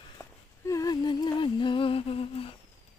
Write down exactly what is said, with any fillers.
Na, na, na, na.